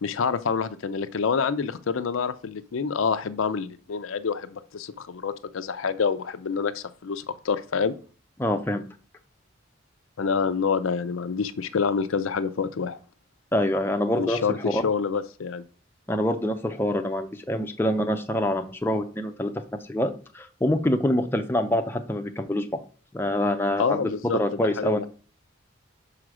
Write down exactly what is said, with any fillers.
مش هعرف اعمل واحده تانية. لكن لو انا عندي الاختيار ان انا اعرف الاثنين، اه احب اعمل الاثنين عادي، واحب اكتسب خبرات في كذا حاجه، واحب ان انا اكسب فلوس اكتر، فاهم؟ اه فهمت. انا النوع ده يعني ما عنديش مشكله اعمل كذا حاجه في وقت واحد، ايوه أيوة، انا برضه مش نفس شرط الحوار. الشغل بس يعني. انا برضه نفس الحوار، انا ما عنديش اي مشكله ان انا اشتغل على مشروع واثنين وثلاثه في نفس الوقت، وممكن يكونوا مختلفين عن بعض حتى ما بيكملوش بعض. انا اه عندي القدره بالظبط، ده كويس حقيقي. قوي.